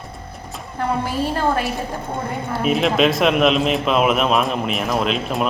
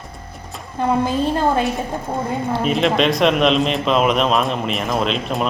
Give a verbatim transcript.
நம்ம மெயினாக ஒரு ஐட்டத்தை போடுவேன். இல்லை பெருசாக இருந்தாலுமே இப்போ அவ்வளோதான் வாங்க முடியும். ஏன்னா ஒரு எலுமிச்சம்பழம்